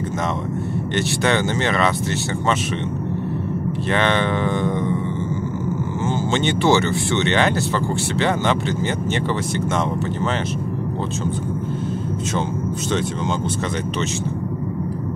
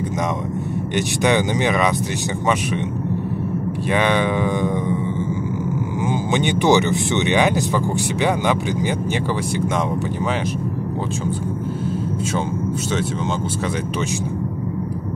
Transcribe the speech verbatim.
сигналы. Я читаю номера встречных машин. Я мониторю всю реальность вокруг себя на предмет некого сигнала, понимаешь? Вот в чем, в чем, что я тебе могу сказать точно.